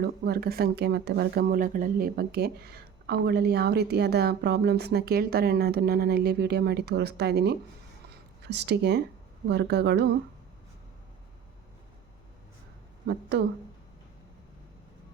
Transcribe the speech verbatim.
ವರ್ಗ ಸಂಖ್ಯೆ ಮತ್ತು ವರ್ಗಮೂಲಗಳಲ್ಲಿ ಬಗ್ಗೆ ಅವುಗಳಲ್ಲಿ ಯಾವ ರೀತಿಯಾದ ಪ್ರಾಬ್ಲಮ್ಸ್ನ ಕೇಳ್ತಾರೆ ಅನ್ನೋದನ್ನು ನಾನು ಇಲ್ಲಿ ವಿಡಿಯೋ ಮಾಡಿ ತೋರಿಸ್ತಾ ಇದ್ದೀನಿ. ಫಸ್ಟಿಗೆ ವರ್ಗಗಳು ಮತ್ತು